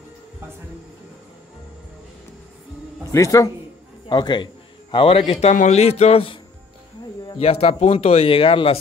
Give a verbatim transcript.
¿Listo? Ok. Ahora que estamos listos, ya está a punto de llegar la